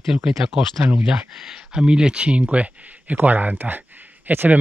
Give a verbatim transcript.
Questa costa nuda a millecinquecentoquaranta e